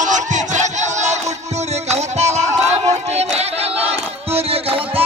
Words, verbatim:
मोठी